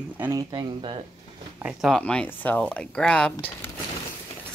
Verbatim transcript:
anything that I thought might sell, I grabbed.